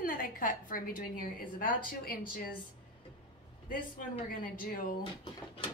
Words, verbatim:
that I cut for in between here is about two inches. This one we're gonna do